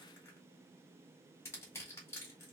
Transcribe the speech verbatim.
(no speech)